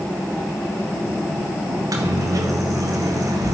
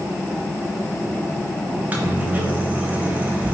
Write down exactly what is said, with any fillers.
(no speech)